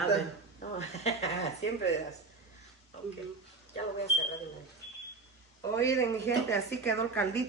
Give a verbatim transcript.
A ver. No, siempre das. Ok, uh-huh. Ya lo voy a cerrar de nuevo. Oigan, mi gente, así quedó el caldito.